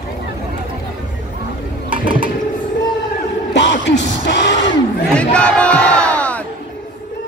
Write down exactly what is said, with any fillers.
पाकिस्तान जिंदाबाद।